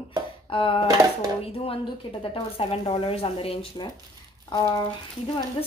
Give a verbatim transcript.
So இது வந்து கிட்டத்தட்ட ஒரு செவன் டாலர்ஸ் அந்த ரேஞ்சில். இது வந்து